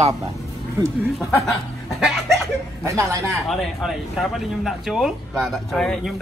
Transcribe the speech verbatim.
ชอบอ่ะให้มาอะไรnè ở đây ở đây khá bắt đi nhung đã chỗ và đã chỗ